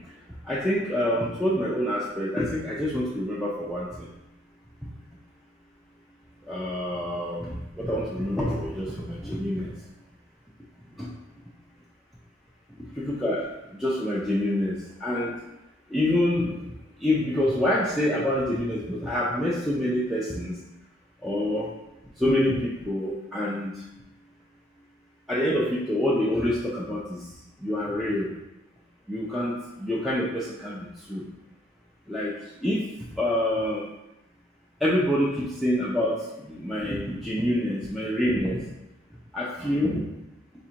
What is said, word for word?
I think um, towards my own aspect, I think I just want to remember for one thing. Um, what I want to remember for just for my genuineness. People can just for my genuineness, and even if because why I say about genuineness because I have met so many persons or so many people, and at the end of it, all, what they always talk about is you are real. You can't. Your kind of person can't be true. Like if uh, everybody keeps saying about my genuineness, my realness, I feel